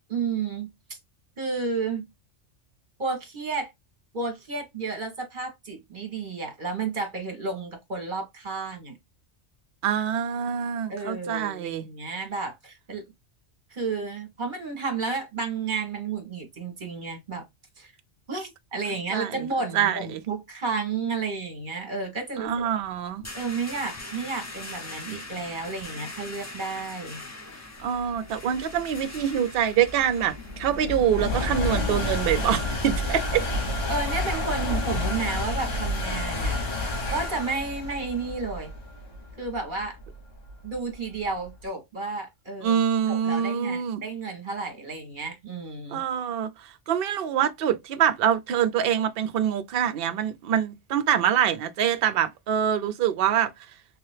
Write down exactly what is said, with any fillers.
อืมคือกลัวเครียดกลัวเครียดเยอะแล้วสภาพจิตไม่ดีอ่ะแล้วมันจะไปลงกับคนรอบข้างอ่ะ อ่าเออเข้าใจอะไรอย่างเงี้ยแบบคือเพราะมันทำแล้วบางงานมันหงุดหงิดจริงๆไงแบบเฮ้ยอะไรอย่างเงี้ยเข้าใจเราจะบ่นเข้าใจบ่นทุกครั้งอะไรอย่างเงี้ยเออก็จะอ๋รู้สึกว่าอเออไม่อยากไม่อยากเป็นแบบนั้นอีกแล้วอะไรอย่างเงี้ยถ้าเลือกได้อ๋อแต่อ้วันก็จะมีวิธีฮิวใจด้วยการแบบเข้าไปดูแล้วก็คำนวณตัวเงินบ่อยเออเนี่ยเป็นคนสมมตินะว่าแบบทำงานอ่ะก็จะไม่ไม่ไอ้นี่เลยคือแบบว่าดูทีเดียวจบว่าเออๆ อืจบแล้วได้งานได้ม เงินเท่าไหร่อะไรอย่างเงี้ยอืม เออก็ไม่รู้ว่าจุดที่แบบเราเทิร์นตัวเองมาเป็นคนงกขนาดเนี้ยมันมันตั้งแต่เมื่อไหร่นะเจ๊แต่แบบเออรู้สึกว่าแบบ